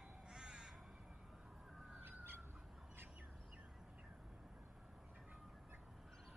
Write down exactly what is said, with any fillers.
(no speech)